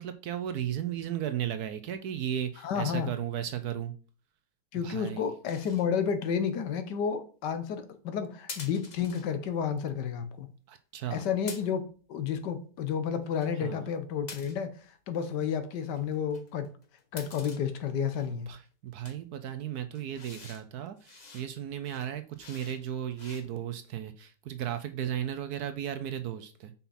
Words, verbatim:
मतलब क्या वो रीज़न वीज़न करने लगा है क्या कि ये हाँ ऐसा हाँ, करूँ वैसा करूँ? क्योंकि उसको भाई ऐसे मॉडल पे ट्रेन ही कर रहे हैं कि वो आंसर मतलब डीप थिंक करके वो आंसर करेगा आपको। अच्छा। ऐसा नहीं है कि जो जिसको जो मतलब पुराने डेटा हाँ। पे अब तो ट्रेंड है, तो बस वही आपके सामने वो कट कट कॉपी पेस्ट कर दिया, ऐसा नहीं है। भाई पता नहीं, मैं तो ये देख रहा था, ये सुनने में आ रहा है कुछ मेरे जो ये दोस्त हैं, कुछ ग्राफिक डिज़ाइनर वगैरह भी यार मेरे दोस्त हैं।